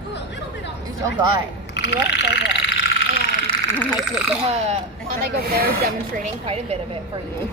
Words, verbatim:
So good. You are so good. And uh, Klondike over there is demonstrating quite a bit of it for you.